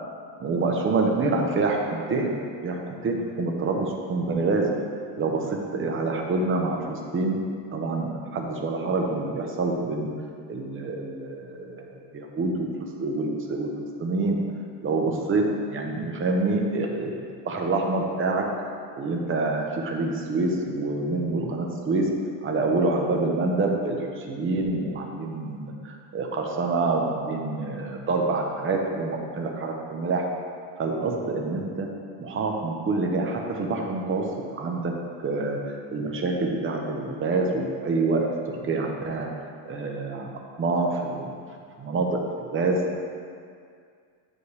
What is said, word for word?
ومقسومة لاتنين، فيها حدودين، فيها حدودين، حكومة طرابلس وحكومة بني غازي. لو بصيت على حدودنا مع فلسطين، طبعا حدث ولا حرج من اللي بيحصل بين ال ال اليهود وفلسط- والس- والفلسطينيين. لو بصيت يعني فاهمني، البحر الأحمر بتاعك اللي انت في خليج السويس ومنه لقناة السويس، على أوله على باب المندب الحوثيين وعاملين قرصنة وعاملين ضرب على المراكب وموقفين لك حركة الملاحة. فالقصد ان انت محاط من كل جهة، حتى في البحر المتوسط عندك آه، المشاكل بتاعة الغاز، وفي أي وقت تركيا عندها آه، أطماع في في في مناطق في الغاز.